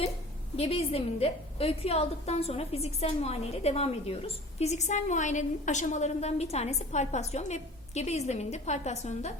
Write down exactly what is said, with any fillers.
Gebe izleminde öyküyü aldıktan sonra fiziksel muayeneyle devam ediyoruz. Fiziksel muayenenin aşamalarından bir tanesi palpasyon ve gebe izleminde palpasyonda